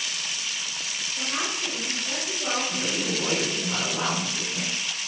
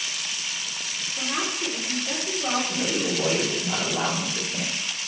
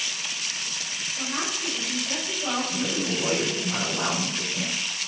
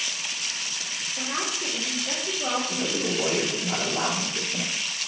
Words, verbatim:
Perhaps it would be just as well for you to avoid being on a lounge with him.